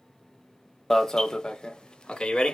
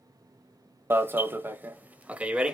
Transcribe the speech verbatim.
Loud, so I'll do it back here. Okay, you ready?